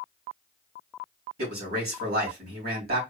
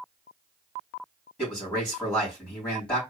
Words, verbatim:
It was a race for life, and he ran back